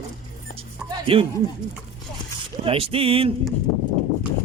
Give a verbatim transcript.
Yun. Nice deal.